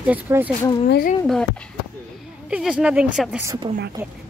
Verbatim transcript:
This place is amazing, but it's just nothing except the supermarket.